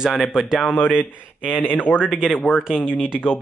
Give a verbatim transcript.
on it, but download it. And in order to get it working, you need to go